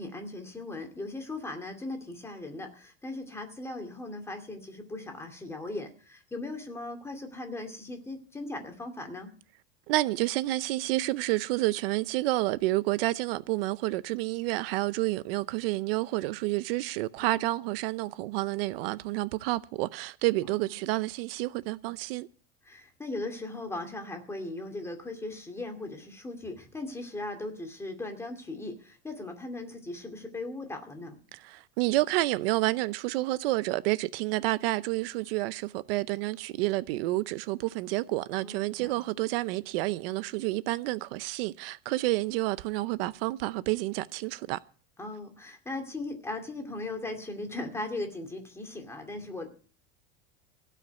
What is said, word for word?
安全新闻，有些说法呢真的挺吓人的，但是查资料以后呢，发现其实不少啊是谣言。有没有什么快速判断信息真真假的方法呢？那你就先看信息是不是出自权威机构了，比如国家监管部门或者知名医院，还要注意有没有科学研究或者数据支持。夸张或煽动恐慌的内容啊，通常不靠谱。对比多个渠道的信息会更放心。那有的时候网上还会引用这个科学实验或者是数据，但其实啊都只是断章取义。要怎么判断自己是不是被误导了呢？你就看有没有完整出处和作者，别只听个大概，注意数据啊是否被断章取义了，比如只说部分结果呢。权威机构和多家媒体啊引用的数据一般更可信，科学研究啊通常会把方法和背景讲清楚的。哦，那亲戚啊亲戚朋友在群里转发这个紧急提醒啊，但是我